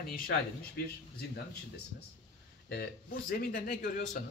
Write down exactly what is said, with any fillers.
inşa edilmiş bir zindanın içindesiniz. E, bu zeminde ne görüyorsanız